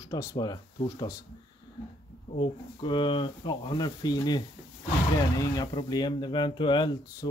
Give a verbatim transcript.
torsdags var det, torsdags. Och ja, han är fin i träning, inga problem. Eventuellt så